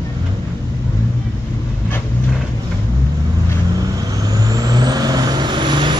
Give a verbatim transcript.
(no speech)